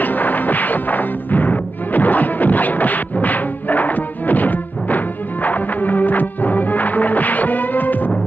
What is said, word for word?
(no speech)